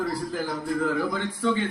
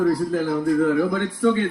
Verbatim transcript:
but it's okay.